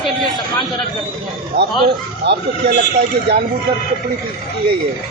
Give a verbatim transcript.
के लिए सम्मानजनक जगह है। आपको आपको क्या लगता है कि जानबूझकर टिप्पणी की गई है?